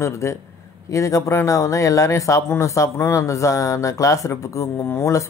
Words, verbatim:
வருது. இதுக்கப்புறம் நான் வந்து எல்லாரையும் சாப்பிடணும் சாப்பிடணும்னு அந்த அந்த கிளாஸ் ரெப்புக்கு உங்கள் மூளை